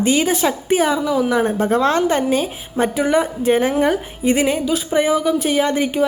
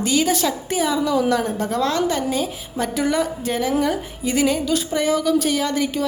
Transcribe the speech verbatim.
അതീത ശക്തിയാർന്ന ഒന്നാണ്. ഭഗവാൻ തന്നെ മറ്റുള്ള ജനങ്ങൾ ഇതിനെ ദുഷ്പ്രയോഗം ചെയ്യാതിരിക്കുവാൻ